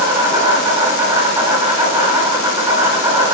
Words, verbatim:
(no speech)